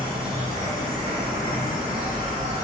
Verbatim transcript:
(no speech)